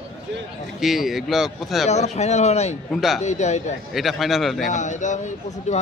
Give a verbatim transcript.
কি এগুলা কোথায় যাবে? ফাইনাল হয় নাই। কোনটা? এটা এটা এটা ফাইনাল হয় নাই। এটা আমি